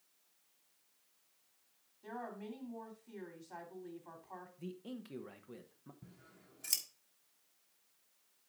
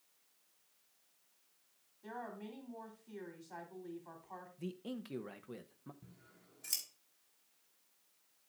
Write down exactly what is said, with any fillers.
There are many more theories I believe are part. The ink you write with.